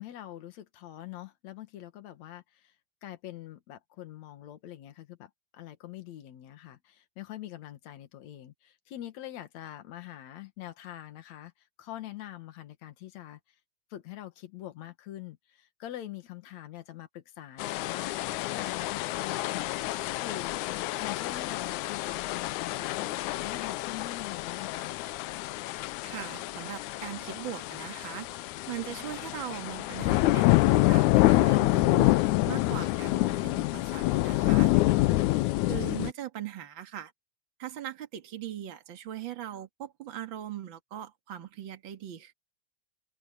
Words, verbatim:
ให้เรารู้สึกท้อเนาะ แล้วบางทีเราก็แบบว่ากลายเป็นแบบคนมองลบ อะไรอย่างเงี้ยค่ะ คือแบบอะไรก็ไม่ดี อย่างเงี้ยค่ะ ไม่ค่อยมีกำลังใจในตัวเอง ทีนี้ก็เลยอยากจะมาหาแนวทางนะคะ ข้อแนะนำอะค่ะในการที่จะฝึกให้เราคิดบวกมากขึ้น ก็เลยมีคำถามอยากจะมาปรึกษา นะคะว่า ค่ะ สำหรับการคิดบวกอะนะคะ มันจะช่วยให้เรามองปัญหาในมุมมองด้านมากกว่าการมองเป็นอุปสรรคนะคะ คือเมื่อเจอปัญหาอะค่ะ ทัศนคติที่ดีอะจะช่วยให้เราควบคุมอารมณ์ แล้วก็ความเครียดได้ดี ข